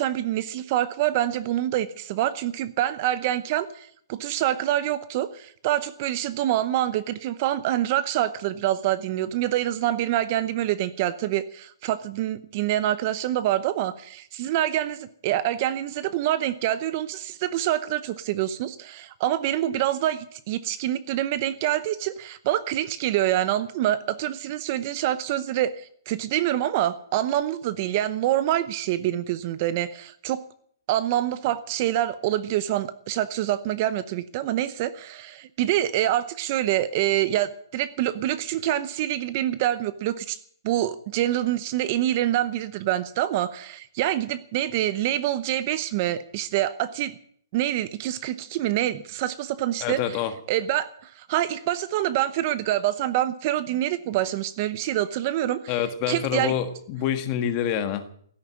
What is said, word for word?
bir nesil farkı var. Bence bunun da etkisi var. Çünkü ben ergenken bu tür şarkılar yoktu. Daha çok böyle işte Duman, Manga, Gripin falan hani rock şarkıları biraz daha dinliyordum. Ya da en azından benim ergenliğim öyle denk geldi. Tabii farklı din, dinleyen arkadaşlarım da vardı ama sizin ergenliğiniz, ergenliğinizde de bunlar denk geldi. Öyle olunca siz de bu şarkıları çok seviyorsunuz. Ama benim bu biraz daha yetişkinlik dönemime denk geldiği için bana cringe geliyor yani, anladın mı? Atıyorum senin söylediğin şarkı sözleri kötü demiyorum ama anlamlı da değil. Yani normal bir şey benim gözümde. Hani çok anlamlı farklı şeyler olabiliyor. Şu an şarkı sözü aklıma gelmiyor tabii ki de ama neyse. Bir de e, artık şöyle e, ya direkt Blo- Blok üçün kendisiyle ilgili benim bir derdim yok. Blok üç bu genre'ın içinde en iyilerinden biridir bence de ama yani gidip neydi Label C beş mi işte Ati neydi iki yüz kırk iki mi ne saçma sapan işte. Evet evet o. E, ben ha ilk başlatan da Ben Fero'ydu galiba. Sen Ben Fero dinleyerek mi başlamıştın? Öyle bir şey de hatırlamıyorum. Evet Ben Fero yani... bu, bu işin lideri yani.